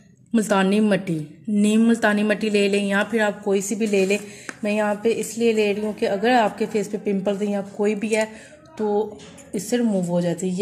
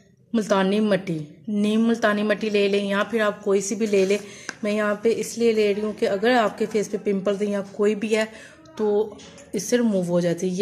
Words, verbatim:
मुल्तानी मिट्टी, नीम मुल्तानी मिट्टी ले लें या फिर आप कोई सी भी ले लें। मैं यहाँ पे इसलिए ले रही हूँ कि अगर आपके फेस पे पिंपल या कोई भी है तो इससे रिमूव हो जाती है।